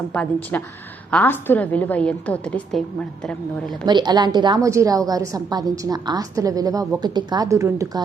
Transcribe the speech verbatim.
సంపాదించిన ఆస్తుల విలువ ఎంతో తెలిస్తే మనందరం నోరెల. మరి అలాంటి రామోజీరావు గారు సంపాదించిన ఆస్తుల విలువ ఒకటి కాదు, రెండు కాదు,